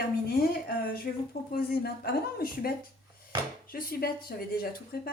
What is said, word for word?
Terminé. Euh, je vais vous proposer maintenant... Ah bah non, mais je suis bête. Je suis bête, j'avais déjà tout préparé.